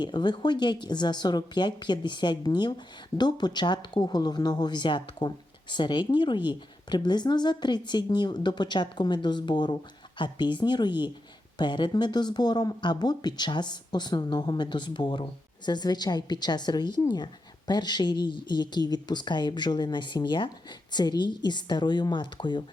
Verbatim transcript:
виходять за сорок п'ять - п'ятдесят днів до початку головного взятку. Середні рої – приблизно за тридцять днів до початку медозбору, а пізні рої – перед медозбором або під час основного медозбору. Зазвичай під час роїння перший рій, який відпускає бджолина сім'я, це рій із старою маткою.